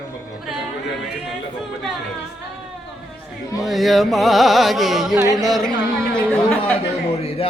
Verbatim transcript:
മയമാകെയുണർന്നു